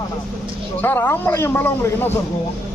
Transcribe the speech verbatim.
Sir ஆம்பளைங்க மேலே உங்களுக்கு என்ன சார் போவோம்?